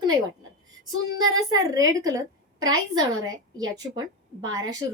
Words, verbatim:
नाही वाटणार. सुंदर असा रेड कलर. प्राइस जाणार आहे याची पण बाराशे